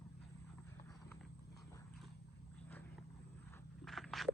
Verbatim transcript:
(no speech)